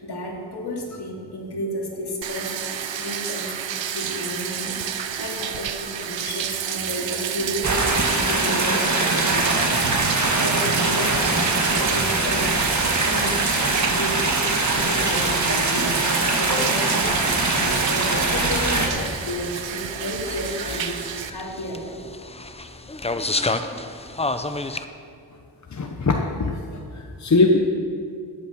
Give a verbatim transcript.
That poor sleep increases the stress, leads to anxiety, and affects the focus and uh, reduces the creativity. However, poor sleep also increases the irritability and irritability over time. Excessive sleep prevents the healthier and happier life. That was the skunk. Ah, somebody just Sleep